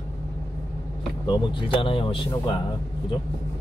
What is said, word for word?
너무 길잖아요 신호가. 그죠?